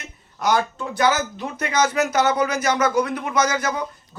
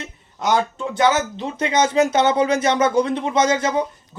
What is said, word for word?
আর তো যারা দূর থেকে আসবেন তারা বলবেন যে আমরা গোবিন্দপুর বাজার যাব।